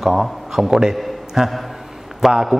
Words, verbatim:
có không có đệm ha. Và cũng